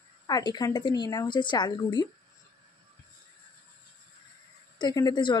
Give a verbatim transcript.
আর এখানটাতে নিয়ে নেওয়া হচ্ছে চাল গুঁড়ি। তো এখানটাতে জল